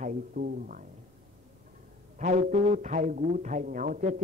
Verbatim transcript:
ไทยตู้ใหม่ไทยตู้ไทยกูไทยเหงาเจ๊